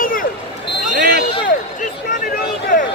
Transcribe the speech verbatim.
Over! Just run it over!